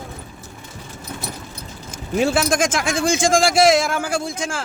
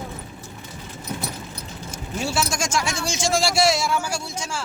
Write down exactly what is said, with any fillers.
নীলকান্তকে চাকাতে বলছে দাদাকে, আর আমাকে বলছে না।